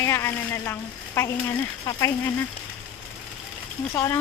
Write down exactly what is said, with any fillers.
Kaya ano na lang, pahinga na, papahinga na. Gusto ko na